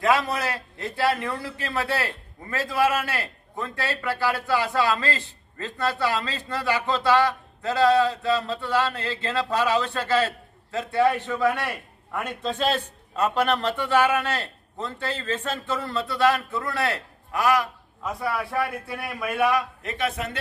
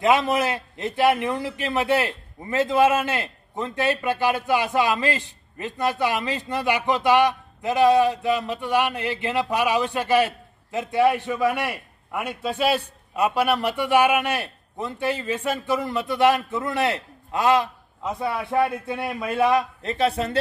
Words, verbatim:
त्यामुळे येत्या निवडणुकीमध्ये उमेदवाराने कोणत्याही प्रकारचं असं आमिष व्यसनाचं आमिष न दाखवता तर मतदान हे घेणं फार आवश्यक आहे। तर त्या हिशोबाने आणि तसेच आपण मतदाराने कोणतेही व्यसन करून मतदान करू नये हा असा अशा रीतीने महिला एका संदेश